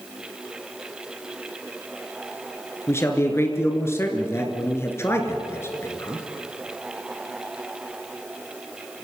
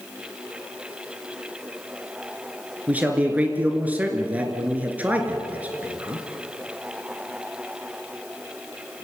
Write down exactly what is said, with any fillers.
We shall be a great deal more certain of that when we have tried that yesterday, huh?